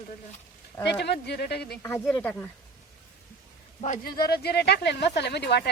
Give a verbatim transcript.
त्याच्यामध्ये जिरे टाक दे. हा जिरे टाक ना. भाजी जरा जिरे टाकले मसाल्यामध्ये वाटायला